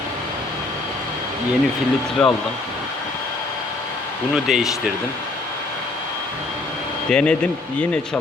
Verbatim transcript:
Yeni filtre aldım. Bunu değiştirdim. Denedim, yine çalıştı.